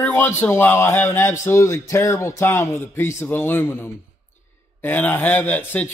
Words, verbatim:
Every once in a while I have an absolutely terrible time with a piece of aluminum. And I have that situation